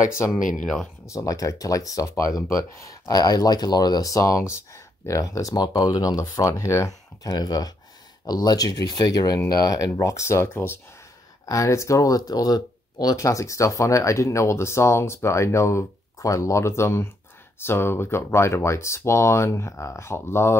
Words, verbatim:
like some, I mean, you know, it's not like I collect stuff by them, but I, I like a lot of their songs. Yeah, there's Mark Bolan on the front here, kind of a, a legendary figure in uh, in rock circles, and it's got all the all the all the classic stuff on it. I didn't know all the songs, but I know quite a lot of them. So we've got Ride a White Swan, uh, Hot Love.